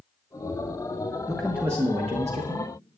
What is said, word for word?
You'll come to us in the winter, Mister Fogg?